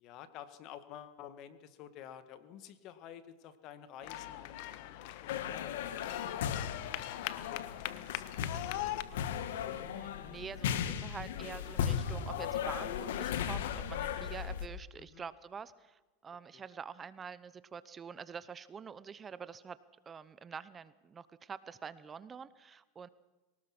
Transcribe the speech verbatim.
Ja, gab's denn auch mal Momente so der der Unsicherheit jetzt auf deinen Reisen? Ne, also Unsicherheit eher so in Richtung, ob jetzt die Bahn pünktlich kommt, ob man den Flieger erwischt. Ich glaube, so was. Ähm, ich hatte da auch einmal 'ne Situation also, das war schon 'ne Unsicherheit, aber das hat, ähm, im Nachhinein noch geklappt. Das war in London und